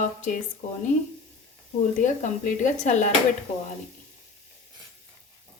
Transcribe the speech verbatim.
Of చేసుకొని పూర్తిగా కంప్లీట్గా చల్లారబెట్టుకోవాలి.